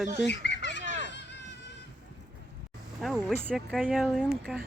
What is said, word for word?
А ось яка ялинка.